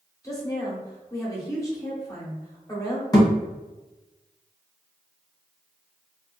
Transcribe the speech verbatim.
Just now, we have a huge campfire around